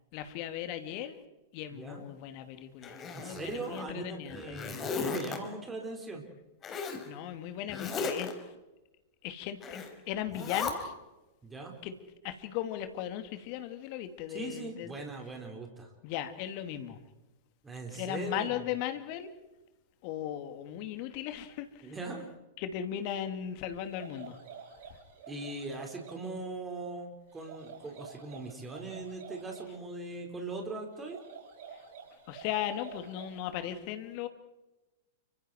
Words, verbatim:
La fui a ver ayer y es ¿Ya? muy buena película. ¿En serio? Muy entretenida. Me llama mucho la atención. No, es muy buena porque es, es gente, eran villanos. ¿Ya? Que, así como el Escuadrón Suicida, no sé si lo viste. De, sí, sí. De, de, buena, buena, me gusta. Ya, es lo mismo. ¿En serio? Eran malos de Marvel o muy inútiles. ¿Ya? Que terminan salvando al mundo. Y hacen como, con, con, así como misiones en este caso como de con los otros actores. O sea, no, pues no, no aparecen los